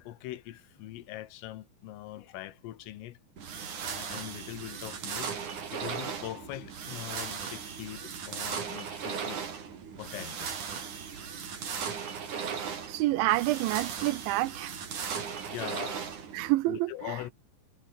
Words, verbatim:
Okay, if we add some uh, dry fruits in it and little bit of milk, then it's perfect uh, buttercake or potato. So you added nuts with that? Yeah, or